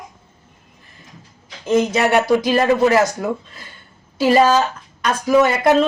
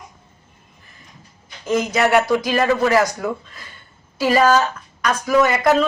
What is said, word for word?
এই জায়গা তো টিলার উপরে আসলো, টিলা আসলো একান্ন